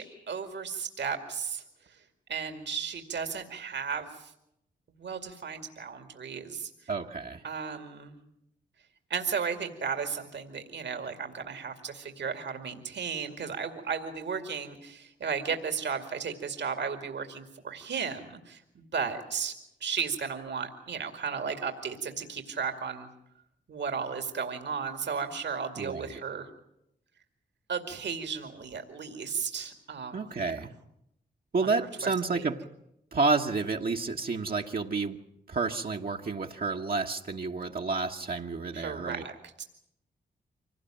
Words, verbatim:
oversteps and she doesn't have well-defined boundaries. Okay. Um, and so I think that is something that, you know, like I'm gonna have to figure out how to maintain because I w- I will be working if I get this job, if I take this job, I would be working for him, but she's gonna want, you know, kind of like updates and to keep track on what all is going on. So I'm sure I'll deal with Right. her occasionally at least, um, you Okay. know, Well, once or that twice a sounds like a week. positive. At least it seems like you'll be personally working with her less than you were the last time you were there, right? Correct.